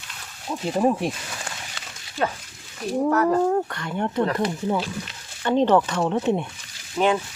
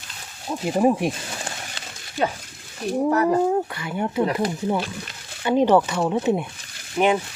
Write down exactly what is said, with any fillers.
โอ้ผีตัวนึงผีเจ้าผีปลาเปล่าขายเงาตื่นๆพี่น้องอันนี้ดอกเถาแล้วติเนี่ยแมน